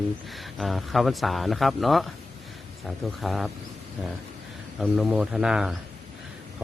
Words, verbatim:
ข้าวพรรษานะครับเนาะสาธุครับอนุโมทนา